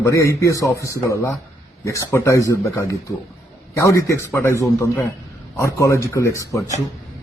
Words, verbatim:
ಬರೀ I P S ಆಫೀಸರ್ಗಳಲ್ಲ, expertise ಇರಬೇಕಾಗಿತ್ತು. ಯಾವ ರೀತಿ ಎಕ್ಸ್ಪರ್ಟೈಸ್ ಅಂತಂದ್ರೆ ಆರ್ಕಾಲಜಿಕಲ್ ಎಕ್ಸ್ಪರ್ಟ್ಸ್,